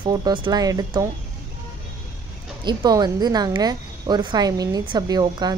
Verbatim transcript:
ஃபோட்டோஸ்லாம் எடுத்தோம். இப்போ வந்து நாங்கள் ஒரு ஃபைவ் மினிட்ஸ் அப்படியே உட்காந்து